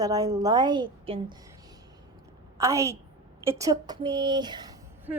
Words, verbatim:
that I like, and I it took me